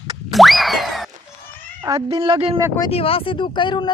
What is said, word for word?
આજ દિન લગીન મેં કોઈ દી વાસી દુઃખ કર્યું નથી।